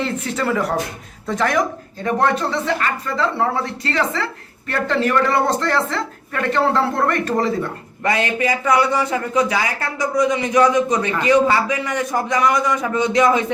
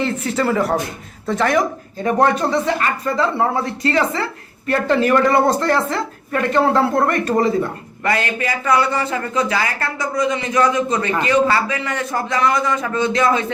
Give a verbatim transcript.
সিস্টেমে হবে। তো যাই হোক, এটা বয়স চলতেছে আট ফেদার, নর্মালি ঠিক আছে। পেয়ারটা নিউ মডেল অবস্থায় আছে। পেয়ারটা কেমন দাম পড়বে একটু বলে দিবা ভাই। এই পেয়ারটা আলোচনা সাপেক্ষ, যা একান্ত প্রয়োজন যোগাযোগ করবে। কেউ ভাববেন না যে সব দাম আলোচনা সাপেক্ষ দেওয়া হয়েছে।